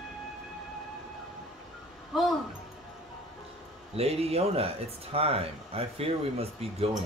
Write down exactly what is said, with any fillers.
Oh. Lady Yona, it's time. I fear we must be going